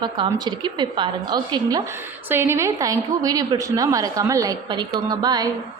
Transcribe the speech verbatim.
இப்போ காமிச்சிருக்கேன், போய் பாருங்கள். ஓகேங்களா? So anyway thank you. வீடியோ பிடிச்சிருந்தா மறக்காமல் லைக் பண்ணிக்கோங்க. பாய்.